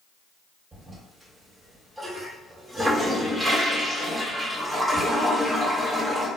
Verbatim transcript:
(no speech)